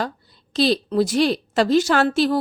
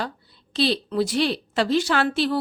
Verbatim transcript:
कि मुझे तभी शांति हो